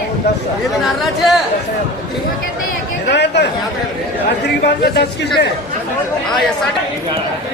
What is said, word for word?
दस की